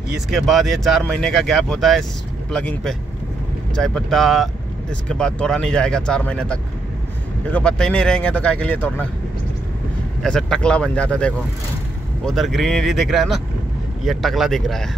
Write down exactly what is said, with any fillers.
इसके बाद ये चार महीने का गैप होता है इस प्लगिंग पे। चाय पत्ता इसके बाद तोड़ा नहीं जाएगा चार महीने तक, क्योंकि पत्ते ही नहीं रहेंगे तो काय के लिए तोड़ना। ऐसे टकला बन जाता है। देखो उधर ग्रीनरी दिख रहा है ना, ये टकला दिख रहा है।